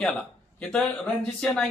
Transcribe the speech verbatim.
केला. इथं रणजित सिंह